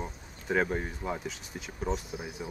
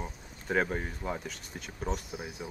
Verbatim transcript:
trebaju izgledati što se tiče prostora i